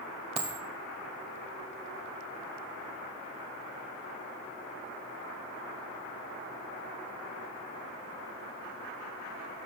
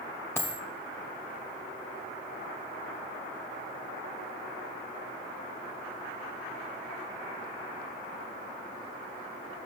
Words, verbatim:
(no speech)